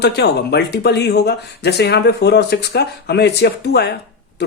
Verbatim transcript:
तो क्या होगा, मल्टीपल ही होगा। जैसे यहाँ पे फोर और सिक्स का हमें एच सी एफ टू आया, तो